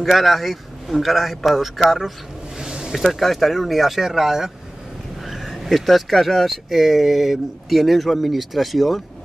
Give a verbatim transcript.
Un garaje, un garaje para dos carros. Estas casas están en unidad cerrada. Estas casas eh, tienen su administración.